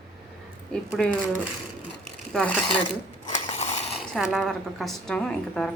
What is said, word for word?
ఇప్పుడు దొరకట్లేదు, చాలా వరకు కష్టం, ఇంకా దొరక